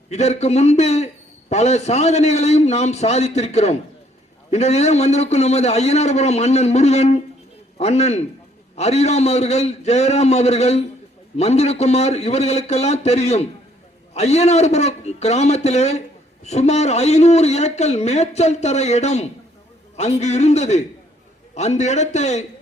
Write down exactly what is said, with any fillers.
இதற்கு முன்பு பல சாதனைகளையும் நாம் சாதித்திருக்கிறோம். இன்றைய தினம் வந்திருக்கும் நமது ஐயனார்புரம் அண்ணன் முருகன், அண்ணன் ஹரிராம் அவர்கள், ஜெயராம் அவர்கள், மந்திரகுமார் இவர்களுக்கெல்லாம் தெரியும். ஐயனார்புரம் கிராமத்திலே சுமார் ஐநூறு ஏக்கர் மேய்ச்சல் தர இடம் அங்கு இருந்தது. அந்த இடத்தை